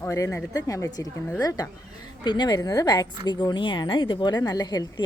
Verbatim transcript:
ഓരോന്നെടുത്ത് ഞാൻ വെച്ചിരിക്കുന്നത് കേട്ടോ. പിന്നെ വരുന്നത് വാക്സ് ബിഗോണിയാണ്. ഇതുപോലെ നല്ല ഹെൽത്തി